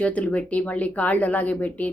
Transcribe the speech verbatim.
చేతులు పెట్టి మళ్ళీ కాళ్ళు అలాగే పెట్టి